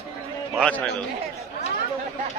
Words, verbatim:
ಭಾಳ ಚೆನ್ನಾಗಿದೆ.